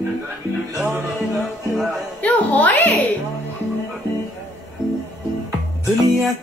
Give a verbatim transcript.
Yêu hối दुनिया